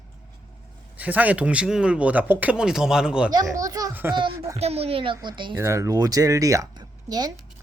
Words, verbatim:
세상에 동식물보다 포켓몬이 더 많은 것 같아. 얘 무슨 포켓몬이라고 돼 있어? 얘는 로젤리아. 얜?